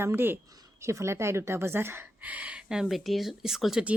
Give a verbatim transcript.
যাম দেই। সেইফালে তাই দুটা বজাত বেটীৰ স্কুল ছুটি